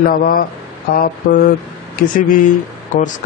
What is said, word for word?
अलावा आप किसी भी कोर्स